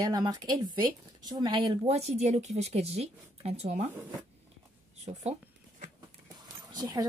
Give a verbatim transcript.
لا مارك الفي. شوفوا معايا البواطي ديالو كيفاش كتجي هانتوما، شوفوا شي حاجه